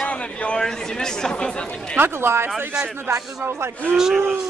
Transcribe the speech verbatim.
Of yours, you're so not gonna lie, I saw you guys in the back of the room. I was like,